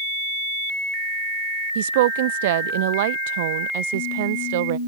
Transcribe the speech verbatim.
He spoke instead in a light tone as his pen still ran.